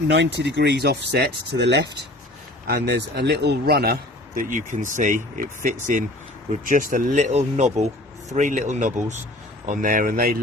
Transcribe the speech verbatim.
ninety degrees offset to the left, and there's a little runner that you can see. It fits in with just a little knobble, three little knobbles on there, and they